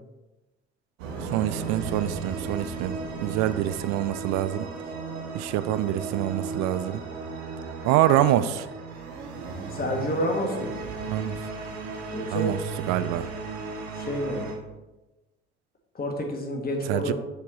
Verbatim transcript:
Son ismim, son ismim, son ismim. Güzel bir isim olması lazım. İş yapan bir isim olması lazım. Aa, Ramos. Sergio Ramos mu? Ramos. Ramos galiba. Şey mi? Portekiz'in geç Sergio...